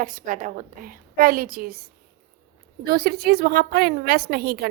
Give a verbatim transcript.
Effects पैदा होते हैं, पहली चीज़। दूसरी चीज़, वहाँ पर इन्वेस्ट नहीं करना।